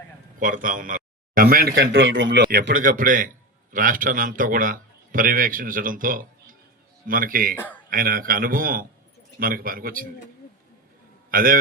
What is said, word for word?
కోరుతా ఉన్నారు. Command control room లో ఎప్పటికప్పుడే రాష్ట్రాన్ని అంతా కూడా పర్యవేక్షించడంతో మనకి ఆయన అనుభవం మనకి పనికొచ్చింది. అదే